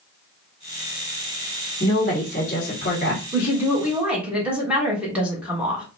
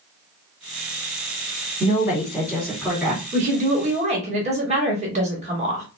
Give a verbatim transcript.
Nobody said Joseph Torga. We can do what we like, and it doesn't matter if it doesn't come off.